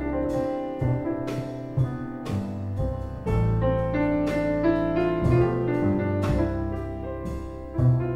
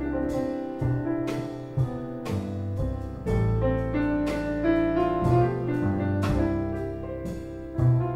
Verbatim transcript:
(no speech)